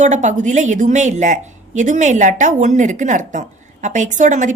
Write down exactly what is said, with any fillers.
பகுதியில எதுவுமே இல்ல, எதுவுமே இல்லாட்டா ஒன்னு இருக்குன்னு அர்த்தம். அப்ப எக்ஸோட மதிப்பு